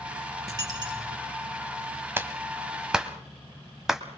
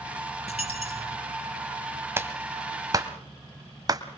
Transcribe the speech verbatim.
(no speech)